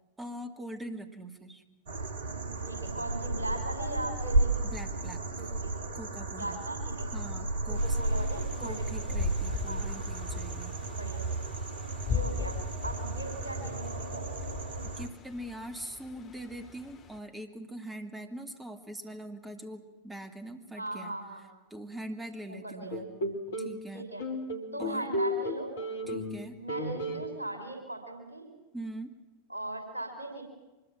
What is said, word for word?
Cold drink रख लो फिर। Black black Coca Cola. हाँ कोक से कोक ठीक रहेगी, कोल्ड ड्रिंक भी हो जाएगी। गिफ्ट में यार सूट दे देती हूँ, और एक उनको हैंड बैग ना, उसका ऑफिस वाला उनका जो बैग है ना वो फट गया है, तो हैंड बैग ले लेती हूँ मैं। ठीक है। और ठीक है। हम्म।